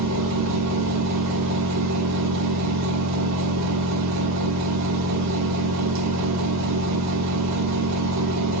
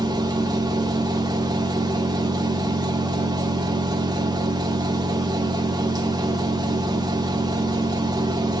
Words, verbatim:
(no speech)